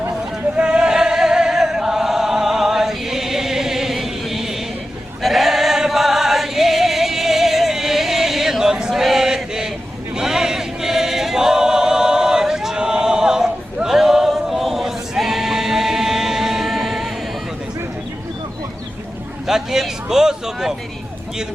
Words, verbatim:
Таким способом